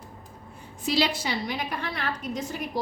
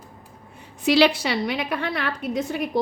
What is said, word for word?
selection, मैंने कहा ना आपकी दूसरे की